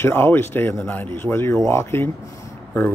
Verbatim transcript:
Should always stay in the nineties, whether you're walking